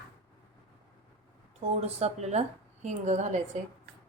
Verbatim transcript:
थोडंसं आपल्याला हिंग घालायचं आहे.